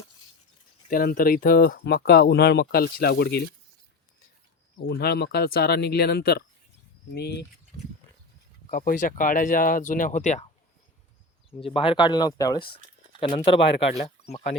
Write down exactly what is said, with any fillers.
त्यानंतर इथं मका उन्हाळ मकाची लागवड केली. उन्हाळ मका चारा निघाल्यानंतर मी कपाशीच्या काड्या ज्या जुन्या होत्या म्हणजे बाहेर काढल्या नव्हत्या त्यावेळेस, त्यानंतर बाहेर काढल्या. मकाने